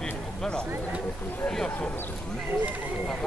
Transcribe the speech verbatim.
Però io sono